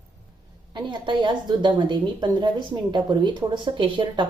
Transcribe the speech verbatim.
आणि आता याच दुधामध्ये मी पंधरा वीस मिनिटापूर्वी थोडंसं केशर टाक